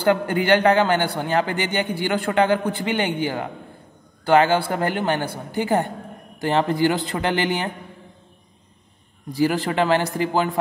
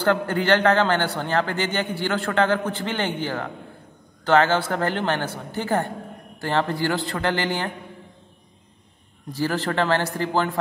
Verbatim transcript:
उसका रिजल्ट आएगा minus one. यहाँ पे दे दिया कि जीरो से छोटा अगर कुछ भी ले लीजिएगा तो आएगा उसका वैल्यू माइनस वन। ठीक है, तो यहाँ पे जीरो से छोटा ले लिए, जीरो से छोटा माइनस थ्री पॉइंट